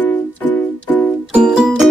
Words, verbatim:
(no speech)